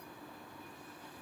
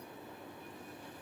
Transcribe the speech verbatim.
(no speech)